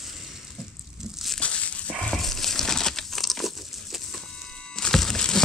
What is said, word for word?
(no speech)